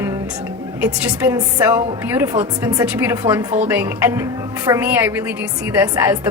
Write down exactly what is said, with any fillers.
And it's just been so beautiful. It's been such a beautiful unfolding. And for me, I really do see this as the